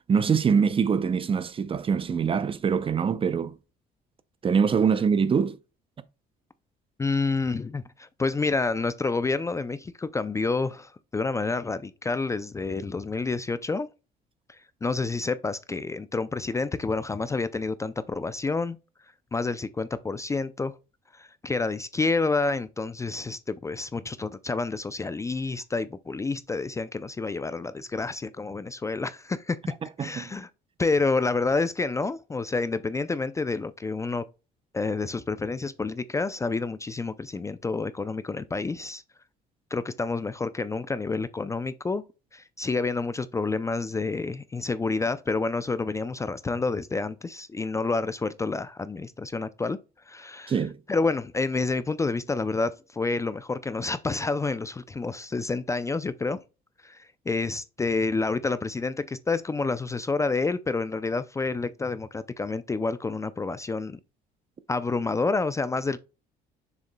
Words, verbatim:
No sé si en México tenéis una situación similar, espero que no, pero ¿tenemos alguna similitud? Mm, pues mira, nuestro gobierno de México cambió de una manera radical desde el dos mil dieciocho. No sé si sepas que entró un presidente que, bueno, jamás había tenido tanta aprobación, más del cincuenta por ciento, que era de izquierda. Entonces, este, pues muchos lo tachaban de socialista y populista, y decían que nos iba a llevar a la desgracia como Venezuela. Pero la verdad es que no, o sea, independientemente de lo que uno, eh, de sus preferencias políticas, ha habido muchísimo crecimiento económico en el país. Creo que estamos mejor que nunca a nivel económico. Sigue habiendo muchos problemas de inseguridad, pero bueno, eso lo veníamos arrastrando desde antes y no lo ha resuelto la administración actual. Sí. Pero bueno, eh, desde mi punto de vista, la verdad fue lo mejor que nos ha pasado en los últimos sesenta años, yo creo. Este, la, ahorita la presidenta que está es como la sucesora de él, pero en realidad fue electa democráticamente igual con una aprobación abrumadora, o sea, más del